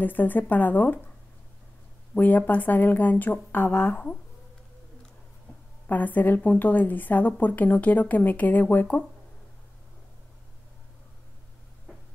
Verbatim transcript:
está el separador, voy a pasar el gancho abajo para hacer el punto deslizado porque no quiero que me quede hueco.